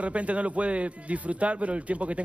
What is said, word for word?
repente no lo puede disfrutar, pero el tiempo que tenga